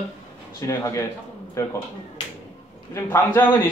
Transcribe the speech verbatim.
진행하게 될 겁니다. 지금 당장은